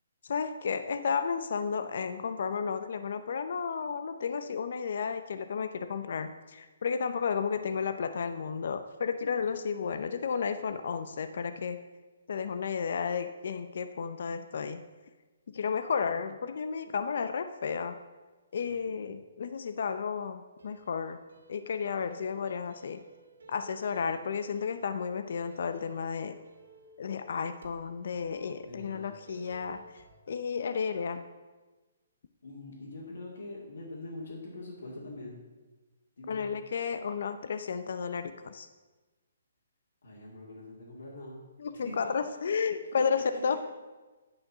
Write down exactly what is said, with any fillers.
¿Sabes qué? Estaba pensando en comprarme un nuevo teléfono, pero no, no tengo así una idea de qué es lo que me quiero comprar, porque tampoco es como que tengo la plata del mundo, pero quiero algo así bueno. Yo tengo un iPhone once para que te des una idea de en qué punto estoy. Y quiero mejorar, porque mi cámara es re fea y necesito algo mejor. Y quería ver si me podrías así asesorar, porque siento que estás muy metido en todo el tema de, de iPhone, de eh, Sí. tecnología y heredia. Mm, Y yo creo que depende mucho de tu presupuesto también. Ponerle Tipo, que unos trescientos doláricos. ay, amor, con eso no te compras nada. Cuatro- cuatrocientos